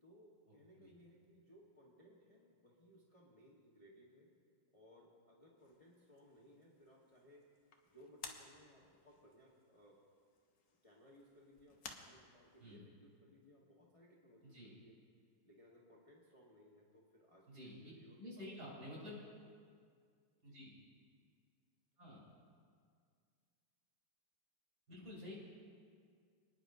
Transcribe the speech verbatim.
तो कहने का ये है कि जो कंटेंट है वही उसका मेन इंग्रेडिएंट है। और अगर कंटेंट स्ट्रॉन्ग नहीं है फिर आप चाहे जो मर्जी कर लें, आप बहुत बढ़िया कैमरा यूज़ कर लीजिए, आप यूज़ कर लीजिए, आप बहुत सारी टेक्नोलॉजी यूज़ जी, कर लीजिए, लेकिन अगर कंटेंट स्ट्रॉन्ग नहीं है तो फिर आज जी, की ये वीडियोस नहीं सही कहा आपने आपको मतलब पसंद नहीं आएगी। जी, जी, हाँ, बिल्कुल सही